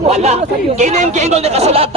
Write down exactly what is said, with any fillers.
Wala. Kinin-kino na kasulatan.